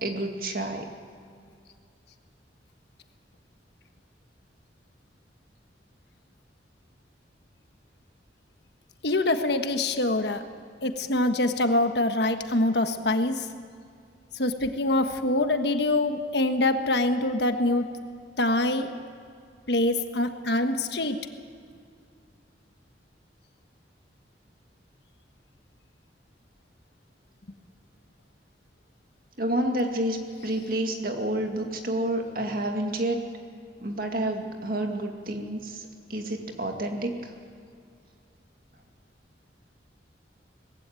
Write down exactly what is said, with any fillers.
a good chai. You definitely should. uh, It's not just about a right amount of spice. So speaking of food, did you end up trying to that new Thai place on Elm Street? The one that re- replaced the old bookstore, I haven't yet, but I have heard good things. Is it authentic?